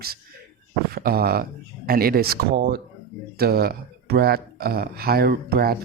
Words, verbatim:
uh, and it is called the bread uh, high bread